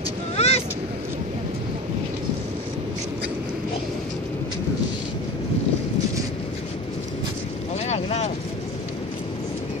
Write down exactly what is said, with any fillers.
Kena.